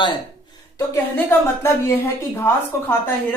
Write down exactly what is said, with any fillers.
है। तो कहने का मतलब यह है कि घास को खाता हिरण